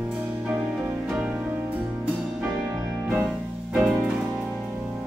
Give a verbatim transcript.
(no speech)